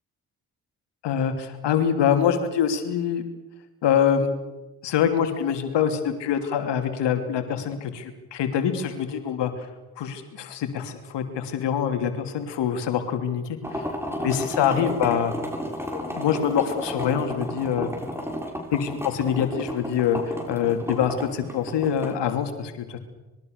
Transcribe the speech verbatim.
Heu, ah oui, bah, moi je me dis aussi, hem, c'est vrai que moi je m'imagine pas aussi de plus être a avec la la personne que tu crées ta vie, parce que je me dis: «Bon, bah, faut juste faut c'est perse faut être persévérant avec la personne, faut savoir communiquer». Mais si ça arrive, bah, moi je me morfonds sur rien, je me dis, heu, dès que j'ai une pensée négative, je me dis, heu heu: «Débarrasse-toi de cette pensée, heu, avance parce que toi»